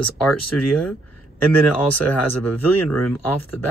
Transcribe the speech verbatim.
this art studio. And then it also has a pavilion room off the back.